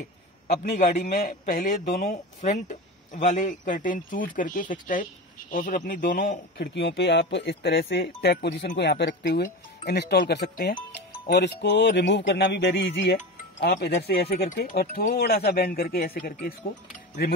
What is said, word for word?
अपनी गाड़ी में पहले दोनों फ्रंट वाले कर्टेन चूज करके फिक्स टाइप और फिर अपनी दोनों खिड़कियों पे आप इस तरह से टैग पोजीशन को यहाँ पे रखते हुए इंस्टॉल कर सकते हैं। और इसको रिमूव करना भी वेरी इजी है। आप इधर से ऐसे करके और थोड़ा सा बेंड करके ऐसे करके इसको रिमूव